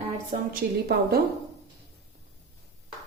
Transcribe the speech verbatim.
Add some chili powder.